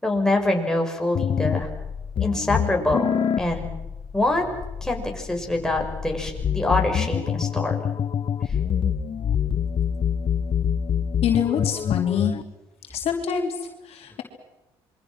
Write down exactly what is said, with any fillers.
We'll never know fully the inseparable, and one can't exist without the, sh- the other shaping story. You know what's funny? Sometimes